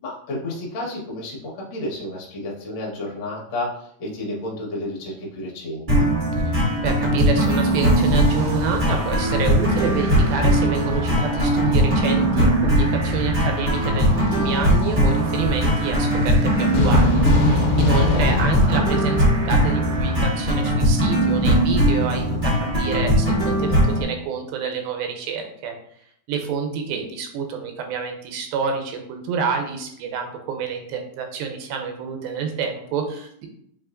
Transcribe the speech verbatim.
Ma per questi casi come si può capire se una spiegazione è aggiornata e tiene conto delle ricerche più recenti? Per capire se una spiegazione è aggiornata può essere utile verificare se vengono citati studi recenti, pubblicazioni accademiche negli ultimi anni o riferimenti a scoperte più attuali. Inoltre anche la presenza di date di pubblicazione sui siti o nei video aiuta a capire se il contenuto tiene conto delle nuove ricerche. Le fonti che discutono i cambiamenti storici e culturali, spiegando come le interpretazioni siano evolute nel tempo,